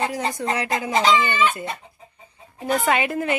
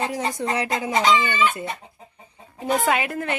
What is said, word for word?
ഒരു നല്ല സുഖമായിട്ട് കിടന്ന് ഉറങ്ങുകയൊക്കെ ചെയ്യാം. പിന്നെ സൈഡിൽ നിന്ന്